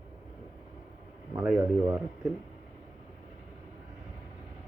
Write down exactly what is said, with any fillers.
மலை அடிவாரத்தில்